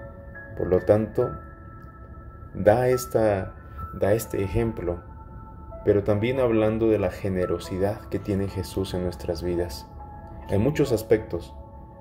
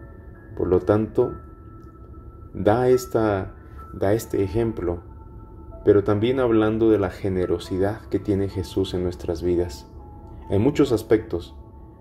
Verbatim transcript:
Por lo tanto, da, esta, da este ejemplo, pero también hablando de la generosidad que tiene Jesús en nuestras vidas. En muchos aspectos,